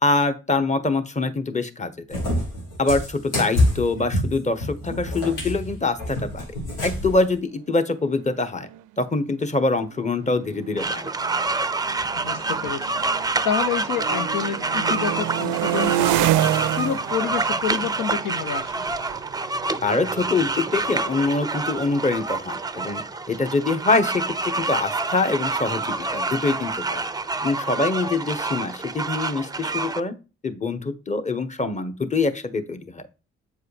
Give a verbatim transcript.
আর তার মতামত শোনা কিন্তু বেশ কাজে দেয়। আবার ছোট দায়িত্ব বা শুধু দর্শক থাকার সুযোগ দিলেও কিন্তু আস্থাটা বাড়ে। এক দুবার যদি ইতিবাচক অভিজ্ঞতা হয়, তখন কিন্তু সবার অংশগ্রহণটাও ধীরে, ধীরে বাড়ে। বুঝতে পেরেছি। তাহলে এই যে একজনের ইতিবাচক অংশগ্রহণ থাকলে পুরো পরিবেশে পরিবর্তনটা কিভাবে আসে? কারো ছোট উদ্যোগ দেখে অন্যরাও কিন্তু অনুপ্রাণিত হন এবং এটা যদি হয় সেক্ষেত্রে কিন্তু আস্থা এবং সহযোগিতা দুটোই কিন্তু পায়। এবং সবাই নিজের যে সীমা সেটি ভেঙে মিশতে শুরু করেন, যে বন্ধুত্ব এবং সম্মান দুটোই একসাথে তৈরি হয়।